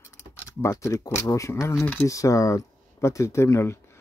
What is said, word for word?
battery corrosion. I don't know if this uh, battery terminal